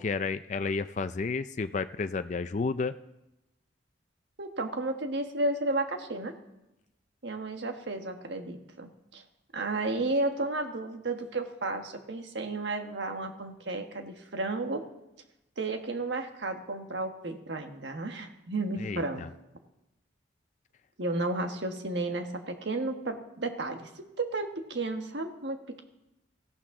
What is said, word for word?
que era, ela ia fazer, se vai precisar de ajuda. Então, como eu te disse, delícia de abacaxi, né? Minha mãe já fez, eu acredito. Aí eu tô na dúvida do que eu faço. Eu pensei em levar uma panqueca de frango. Teria que ir no mercado comprar o peito ainda, né? De Eita, frango. E eu não raciocinei nessa pequeno pa- detalhe. Esse detalhe pequeno, sabe? Muito pequeno.